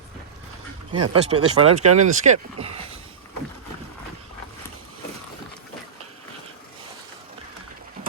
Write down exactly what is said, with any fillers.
Yeah, best bit of this run is going in the skip.